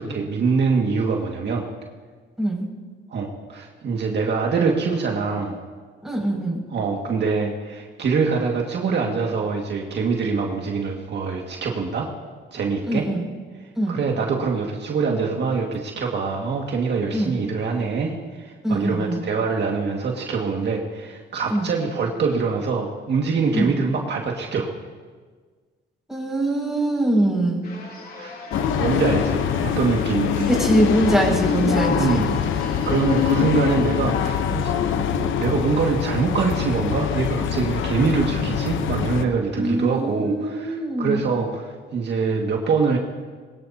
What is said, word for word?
그렇게 믿는 이유가 뭐냐면 응. 어 인제 내가 아들을 키우잖아. 응응응. 어 근데 길을 가다가 쭈그려 앉아서 이제 개미들이 막 움직이는 걸 지켜본다? 재미있게? 응응. 응. '그래 나도 그럼 이렇게 쭈그려 앉아서 막 이렇게 지켜봐. 어 개미가 응. 열심히 일을 하네.' 막 이러면서 응응응. 대화를 나누면서 지켜보는데 응. 갑자기 벌떡 일어나서 움직이는 응. 개미들을 막 밟아 죽여. 음. 뭔지 알지? 어떤 느낌인지. 그치. 뭔지 알지, 뭔지 알지. 음. 그러면 그 순간에 내가 '내가 뭔가를 잘못 가르친 건가? 얘가 갑자기 왜 개미를 죽이지?' 막 이런 생각이 들기도 하고 음. 그래서 인제 몇 번을